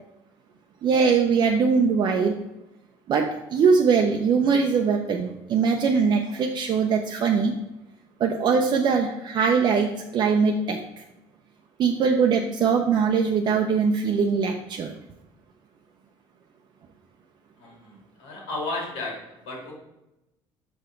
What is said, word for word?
Yeah, we are doomed vibe. But use well, humor is a weapon. Imagine a Netflix show that's funny, but also the highlights climate tech. People would absorb knowledge without even feeling lectured. Mm-hmm. I watched that, but